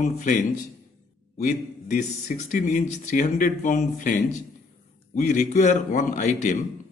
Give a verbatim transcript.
flange. With this sixteen inch three hundred pound flange, we require one item